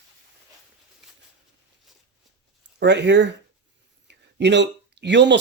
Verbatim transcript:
right here, you know, you almost